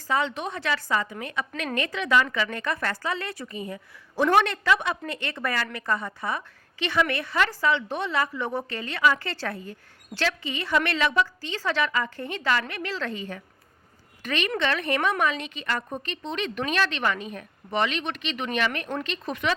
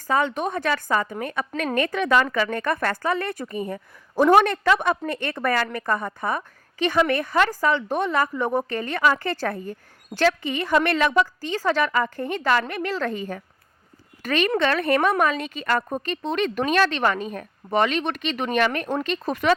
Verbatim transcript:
साल दो हज़ार सात में अपने नेत्र दान करने का फैसला ले चुकी हैं। उन्होंने तब अपने एक बयान में कहा था कि हमें हर साल दो लाख लोगों के लिए आंखें चाहिए, जबकि हमें लगभग तीस हजार आंखें ही दान में मिल रही है। ड्रीम गर्ल हेमा मालिनी की आंखों की पूरी दुनिया दीवानी है। बॉलीवुड की दुनिया में उनकी खूबसूरत